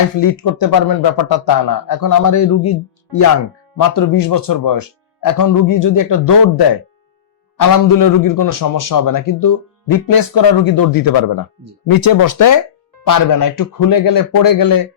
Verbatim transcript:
Life lead করতে পারবেন ব্যাপারটা তা না। এখন আমার এই রুগী ইয়াং, মাত্র বিশ বছর বয়স, এখন রুগী যদি একটা দৌড় দেয় আলহামদুলিল্লাহ রুগীর কোনো সমস্যা হবে না, কিন্তু রিপ্লেস করা রুগী দৌড় দিতে পারবে না, নিচে বসতে পারবে না, একটু খুলে গেলে পড়ে গেলে